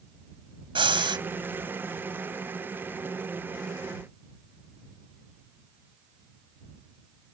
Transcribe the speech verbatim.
(no speech)